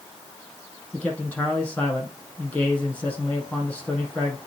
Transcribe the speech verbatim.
He kept entirely silent, and gazed incessantly upon the stony fragment